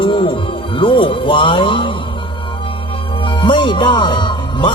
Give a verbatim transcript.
ลูกไว้ไม่ได้